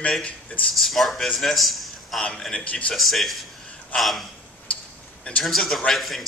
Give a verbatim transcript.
make. It's smart business, um, and it keeps us safe. Um, in terms of the right thing